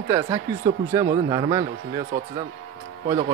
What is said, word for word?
sakkiz yuzta qo'ysa ham hozir normal, shunday sotsangiz ham foyda